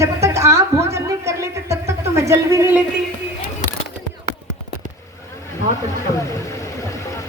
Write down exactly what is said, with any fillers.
जब तक आप भोजन नहीं कर लेते तब तक तो मैं जल भी नहीं लेती। बहुत अच्छा।